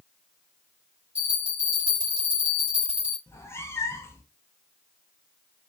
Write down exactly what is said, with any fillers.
(no speech)